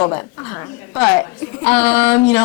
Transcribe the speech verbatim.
little bit. Uh-huh. But, um, you know,